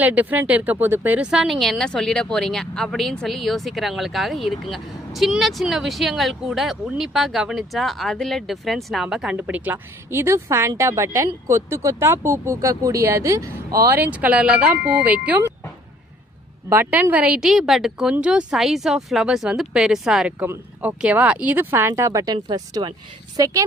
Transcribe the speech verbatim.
Different இருக்க போது, பெருசாக நீங்கள் என்ன சொல்லிட போகிறீங்க அப்படின்னு சொல்லி யோசிக்கிறவங்களுக்காக இருக்குங்க. சின்ன சின்ன விஷயங்கள் கூட உன்னிப்பாக கவனித்தா அதில் டிஃப்ரென்ஸ் நாம் கண்டுபிடிக்கலாம். இது ஃபேண்டா பட்டன், கொத்து கொத்தாக பூ பூக்கக்கூடியது, ஆரஞ்சு கலரில் தான் பூ வைக்கும். பட்டன் வெரைட்டி, பட் கொஞ்சம் சைஸ் ஆஃப் ஃப்ளவர்ஸ் வந்து பெருசாக இருக்கும். ஓகேவா? இது Fanta button first one. Second